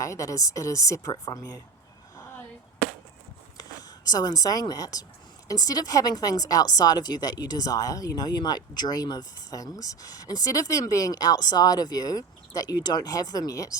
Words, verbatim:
Okay, that is, it is separate from you. So in saying that, instead of having things outside of you that you desire, you know, you might dream of things, instead of them being outside of you, that you don't have them yet,